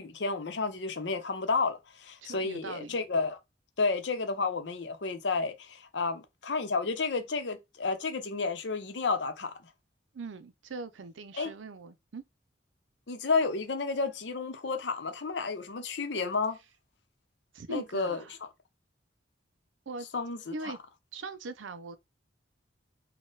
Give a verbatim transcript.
雨天我们上去就什么也看不到了，所以这个对这个的话，我们也会再啊、呃、看一下。我觉得这个这个呃这个景点是一定要打卡的。嗯，这肯定是因为我嗯，你知道有一个那个叫吉隆坡塔吗？他们俩有什么区别吗？这个、那个双我双子塔，因为双子塔我